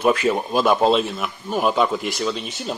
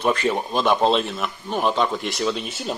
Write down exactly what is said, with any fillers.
вообще вода половина. Ну, а так вот, если воды не сильно